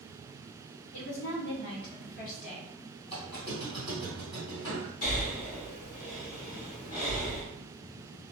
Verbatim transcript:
It was now midnight of the first day.